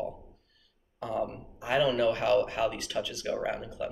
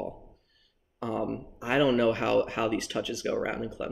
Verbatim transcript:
Um, I don't know how, how these touches go around in Clemson.